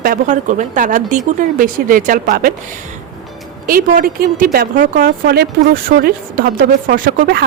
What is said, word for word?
ব্যবহার করবেন তারা দ্বিগুণের বেশি রেজাল্ট পাবেন। এই বডি ক্রিমটি ব্যবহার করার ফলে পুরো শরীর ধবধবে ফর্সা করবে।